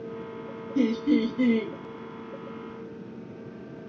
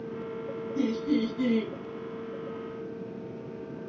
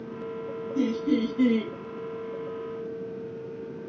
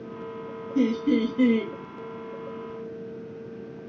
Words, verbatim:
(no speech)